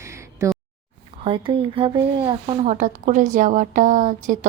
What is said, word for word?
তো হয়তো এইভাবে এখন হঠাৎ করে যাওয়াটা যে